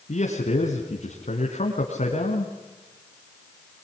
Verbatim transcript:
Yes, it is if you just turn your trunk upside down.